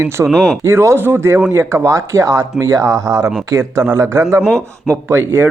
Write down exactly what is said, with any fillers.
ఈ రోజు దేవుని యొక్క వాక్య ఆత్మీయ ఆహారము కీర్తనల గ్రంథము ముప్పై ఏడు